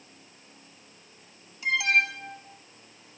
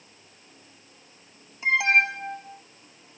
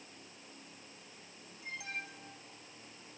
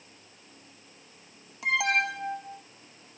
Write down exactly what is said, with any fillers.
(no speech)